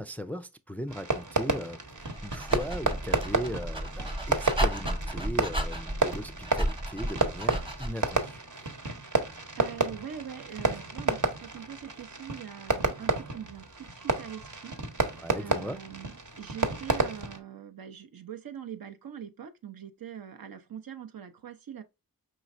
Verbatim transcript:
à savoir si tu pouvais me raconter euh, une fois où tu avais euh, bah, expérimenté euh, de l'hospitalité de manière inattendue. Heu, ouais, ouais, heu, non, mais quand tu me poses cette question, il y a un truc qui me vient tout de suite à l'esprit. Ouais, dis-moi. Hem, j'étais, heu, bah, je je bossais dans les Balkans à l'époque, donc j'étais, heu, à la frontière entre la Croatie et la